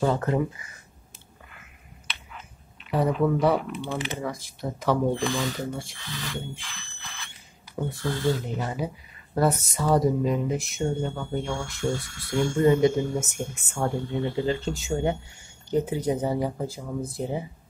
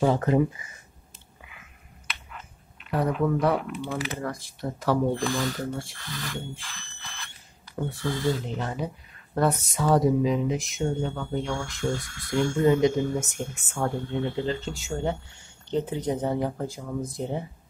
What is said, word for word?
bırakırım. Yani bunda mandalina çıktı, tam oldu, mandalina çıkmış. Onsuz böyle yani. Biraz sağa dönme yönünde, şöyle bakın yavaş yavaş göstereyim. Bu yönde dönmesi gerek, sağa dönme dönürken şöyle getireceğiz yani yapacağımız yere.